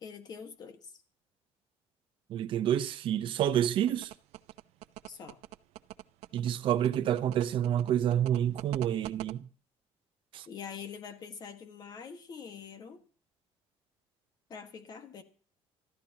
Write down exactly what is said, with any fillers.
Ele tem os dois. Ele tem dois filhos, só dois filhos? Só. E descobre que tá acontecendo uma coisa ruim com ele. E aí ele vai precisar de mais dinheiro para ficar bem.